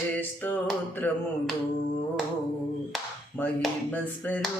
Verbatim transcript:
స్తోత్రములు మహిమ స్వరూప